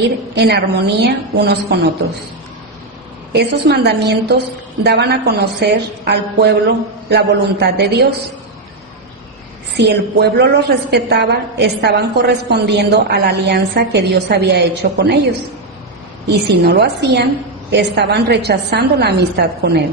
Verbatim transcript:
en armonía unos con otros. Esos mandamientos daban a conocer al pueblo la voluntad de Dios. Si el pueblo los respetaba, estaban correspondiendo a la alianza que Dios había hecho con ellos. Y si no lo hacían, estaban rechazando la amistad con Él.